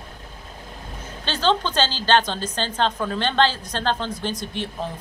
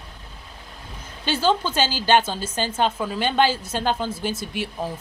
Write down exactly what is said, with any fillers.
Please don't put any dart on the center front. Remember, the center front is going to be on